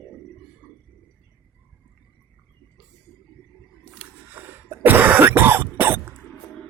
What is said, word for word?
(no speech)